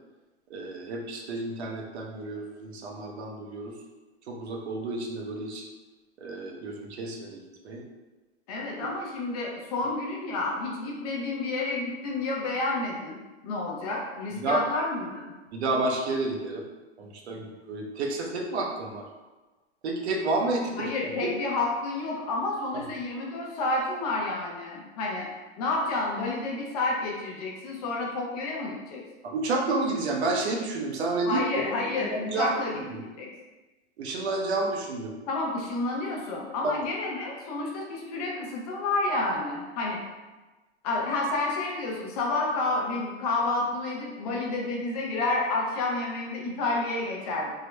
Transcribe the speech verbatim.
Eee, hep, işte, internetten görüyoruz, insanlardan duyuyoruz. Çok uzak olduğu için de, böyle, hiç, eee, gözüm kesmedi gitmeyi. Evet ama şimdi son günün ya, hiç gitmediğin bir yere gittin ya beğenmedin, ne olacak? Bir Riske daha atar mıydın? bir daha başka yere giderim. Sonuçta öyle tek se tek mi hakkım var? Tek tek one way ticket Hayır, mi tek bir hakkın yok ama sonuçta yirmi dört saatin var yani. Hani, ne yapacaksın? Bali'de bir saat geçireceksin, sonra Tokyo'ya mı gideceksin? Ha, uçakla mı gideceğim? Ben şey düşündüm, sen öyle Hayır, hayır, uçakla gitmeyeceksin. Işınlanacağımı düşündüm. Tamam, ışınlanıyorsun ama gene de sonuçta bir süre kısıtın var yani. Hani, ha, sen şey diyorsun, sabah kah kahvaltımı edip Bali'de denize girer, akşam yemeğinde İtalya'ya geçerdim.